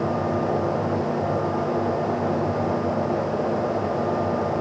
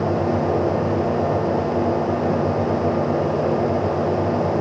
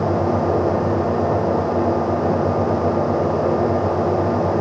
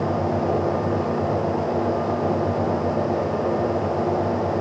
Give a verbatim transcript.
(no speech)